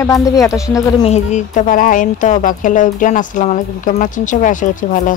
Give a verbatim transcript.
বান্ধবী এত সুন্দর করে মেহেদি দিতে পারে আইন তো অবাক। হ্যালো এভরিওয়ান, আসসালামু আলাইকুম, কেমন আছেন সবাই? আশা করছি ভালো